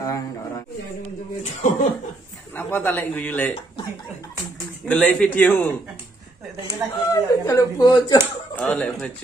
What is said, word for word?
orang. Kenapa tak lek guyu lek? Delay video. Kalau bocor. Oh, lek bocor.